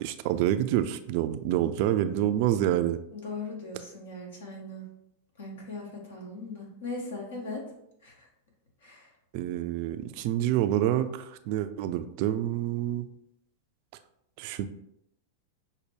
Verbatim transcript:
İşte adaya gidiyoruz. Ne, ol- ne olacağı belli olmaz yani. Doğru diyorsun gerçi aynen. Ben kıyafet aldım da. Neyse evet. Ee, ikinci olarak ne alırdım? Düşün.